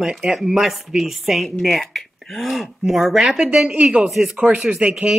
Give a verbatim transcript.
It must be Saint Nick. More rapid than eagles, his coursers they came.